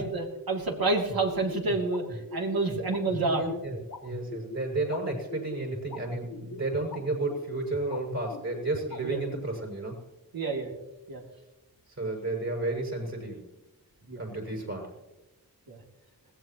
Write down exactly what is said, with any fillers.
I'm surprised how sensitive animals animals are. Yes, yes, yes. They, they don't expecting anything. I mean, they don't think about future or past. They're just living in the present, you know. Yeah, yeah, yeah. So they, they are very sensitive. Yeah. Come to this one. Yeah.